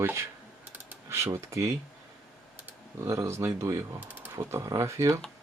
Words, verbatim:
Швидкий. Зараз знайду його фотографію.